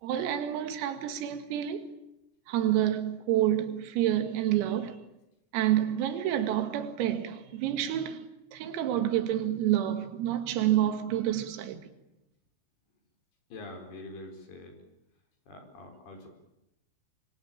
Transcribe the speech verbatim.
All animals have the same feeling: hunger, cold, fear, and love. And when we adopt a pet, we should think about giving love, not showing off to the society. Yeah, very well said. Uh, uh, also,